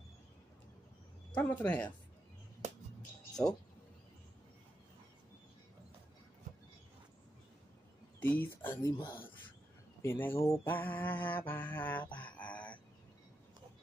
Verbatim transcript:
About a month and a half. So, these ugly mugs. Then I go bye, bye, bye.